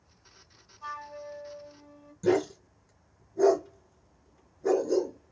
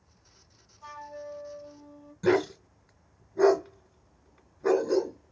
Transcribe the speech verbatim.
(no speech)